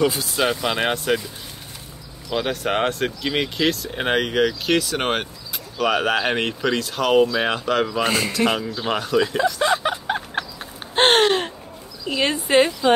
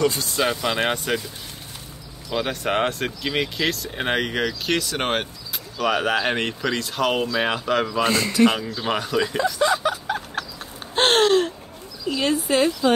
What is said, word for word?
It was so funny. I said, what did I say? I said, give me a kiss, and I go, kiss, and I went like that, and he put his whole mouth over mine and tongued my lips. You're so funny.